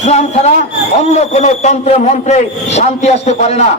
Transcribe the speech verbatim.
ইসলাম ছাড়া অন্য কোন তন্ত্রে মন্ত্রে শান্তি আসতে পারে না।